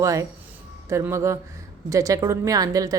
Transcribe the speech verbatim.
आहे. तर मग ज्याच्याकडून मी आणलेलं